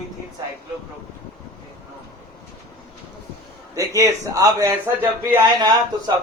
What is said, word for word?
देखिए अब ऐसा जब भी आए ना तो सब